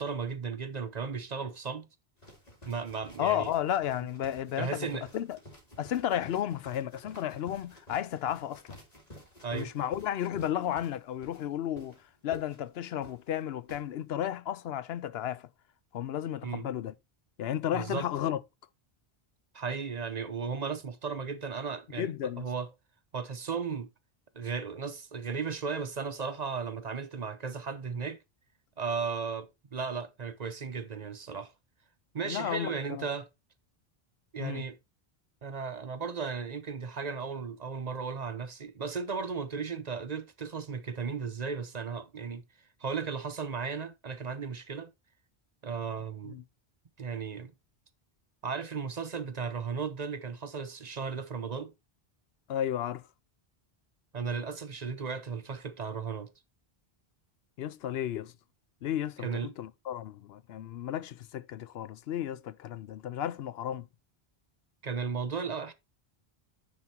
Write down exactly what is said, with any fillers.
محترمه جدا جدا، وكمان بيشتغلوا في صمت. ما ما اه يعني اه لا يعني بي- بياناتك بحيث بص، ان. اصل انت اصل انت رايح لهم، هفهمك، اصل انت رايح لهم عايز تتعافى اصلا. ايوه. فمش معقول يعني يروحوا يبلغوا عنك او يروحوا يقولوا لا ده انت بتشرب وبتعمل وبتعمل، انت رايح اصلا عشان تتعافى. هم لازم امم. يتقبلوا ده. يعني انت رايح تلحق بالظبط. غلطك. حقيقي يعني، وهم ناس محترمه جدا. انا يعني جدا يا اسطى. هو هو تحسهم غير ناس غريبه شويه، بس انا بصراحه لما اتعاملت مع كذا حد هناك، آه لا لا كانوا كويسين جدا يعني الصراحه. ماشي، لا هم حلو يعني انت. امم يعني انا انا برضه يعني يمكن دي حاجه انا اول اول مره اقولها عن نفسي، بس انت برضه ما قلتليش انت قدرت تخلص من الكتامين ده ازاي. بس انا ه- يعني هقول لك اللي حصل معايا. انا انا كان عندي مشكله. آم، يعني عارف المسلسل بتاع الرهانات ده اللي كان حصل الشهر ده في رمضان؟ ايوه عارف. انا للاسف الشديد وقعت في الفخ بتاع الرهانات. يا اسطى ليه يا اسطى؟ ليه يا اسطى؟ كان انت كنت ال... محترم، كان مالكش في السكه دي خالص، ليه يا اسطى الكلام ده؟ انت مش عارف انه حرام؟ كان الموضوع الأ-